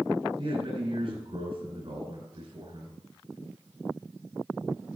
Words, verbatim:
He had many years of growth and development before him.